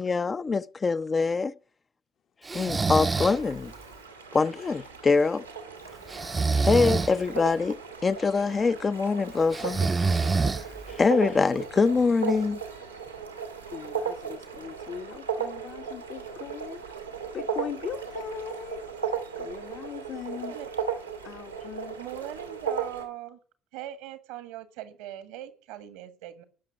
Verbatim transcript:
Yeah, Miss Kelly. Mm, Auckland and Wanda and Daryl. Hey, everybody. Angela, hey, good morning, Blossom. Everybody, good morning. Bitcoin Beauty. Good morning, y'all. Hey, Antonio Teddy Bear. Hey, Kelly Nasdaq.